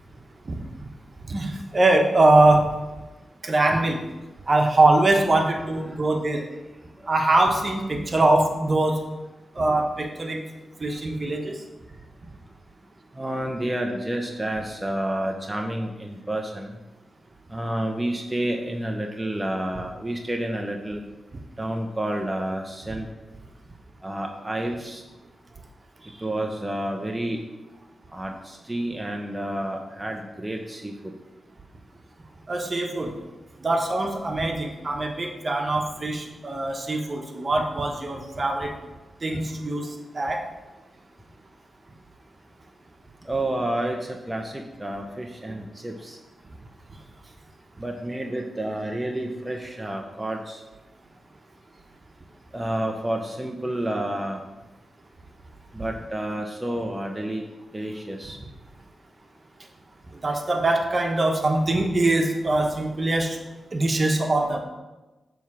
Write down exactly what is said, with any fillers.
Hey, uh, Cranville. I've always wanted to go there. I have seen picture of those uh, picturesque fishing villages. Uh, they are just as uh, charming in person. Uh, we stay in a little. Uh, we stayed in a little town called uh, Saint uh, Ives. It was uh, very artsy and uh, had great seafood. Uh, seafood. That sounds amazing. I'm a big fan of fresh uh, seafoods. What was your favorite things you had? Oh, uh, it's a classic uh, fish and chips, but made with uh, really fresh uh, cords uh, for simple uh, but uh, so uh, deli- delicious. That's the best kind of something is uh, simplest dishes or the